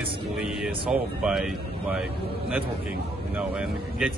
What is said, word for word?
Basically solved by like networking, you know, and getting